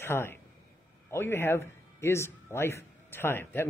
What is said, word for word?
time. All you have is lifetime. That